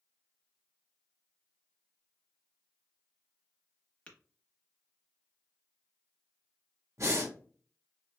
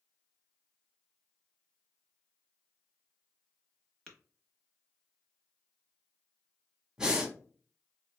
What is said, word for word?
(no speech)